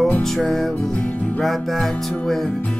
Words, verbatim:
Old trail will lead me right back to where it began.